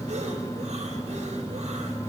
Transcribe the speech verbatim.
(no speech)